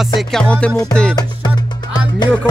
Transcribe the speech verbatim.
C'est quarante et monté. Mieux